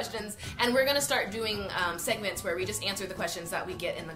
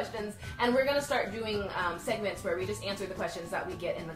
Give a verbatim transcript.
questions, and we're going to start doing um, segments where we just answer the questions that we get in the